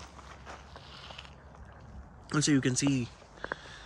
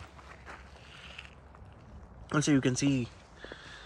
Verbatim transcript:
Also, you can see